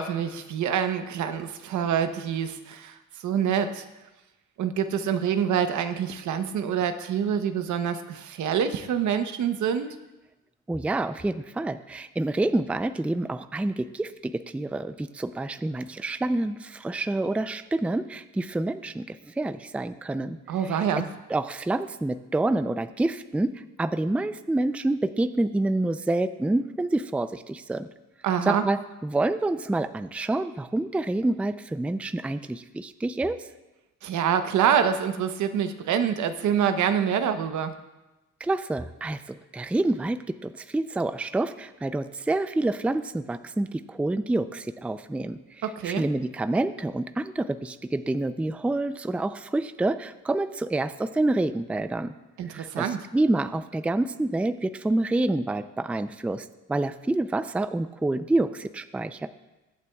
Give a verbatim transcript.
für mich wie ein kleines Paradies. So nett. Und gibt es im Regenwald eigentlich Pflanzen oder Tiere, die besonders gefährlich für Menschen sind? Oh ja, auf jeden Fall. Im Regenwald leben auch einige giftige Tiere, wie zum Beispiel manche Schlangen, Frösche oder Spinnen, die für Menschen gefährlich sein können. Oh, Es weia. gibt auch Pflanzen mit Dornen oder Giften, aber die meisten Menschen begegnen ihnen nur selten, wenn sie vorsichtig sind. Sag Aha. mal, wollen wir uns mal anschauen, warum der Regenwald für Menschen eigentlich wichtig ist? Ja, klar, das interessiert mich brennend. Erzähl mal gerne mehr darüber. Klasse. Also, der Regenwald gibt uns viel Sauerstoff, weil dort sehr viele Pflanzen wachsen, die Kohlendioxid aufnehmen. Viele Okay. Medikamente und andere wichtige Dinge wie Holz oder auch Früchte kommen zuerst aus den Regenwäldern. Das Interessant. Klima auf der ganzen Welt wird vom Regenwald beeinflusst, weil er viel Wasser und Kohlendioxid speichert.